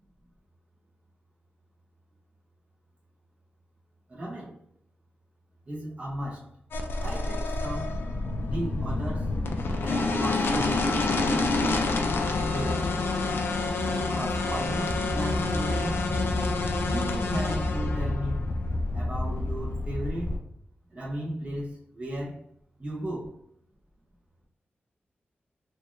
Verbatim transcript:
Ramen is a must. I cook some, leave others, then pass it later. It was almost natural. You have to tell me about your favorite ramen place where you go.